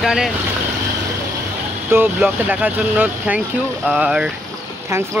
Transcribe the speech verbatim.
এখানে তো ব্লগটা দেখার জন্য thank you, R thanks for